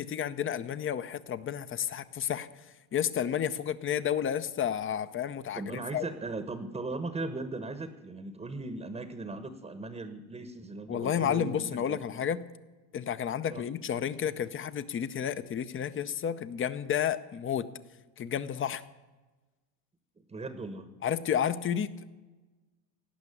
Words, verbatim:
تيجي عندنا المانيا وحياة ربنا هفسحك فسح يا اسطى. المانيا فوقك ان هي دوله يا اسطى فاهم طب انا متعجرفه. عايزك آه، طب طالما كده بجد انا عايزك يعني تقول لي الاماكن اللي عندك في المانيا، البليسز اللي انت والله يا معلم بص انا اقول لك على حاجه. انت كان عندك من اه قيمه شهرين كده كان في حفله تيوليت هناك، تيوليت هناك يا اسطى كانت جامده موت، كانت جامده صح. بجد والله. عارف عارف تيوليت؟